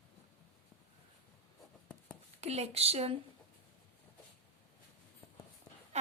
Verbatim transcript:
collection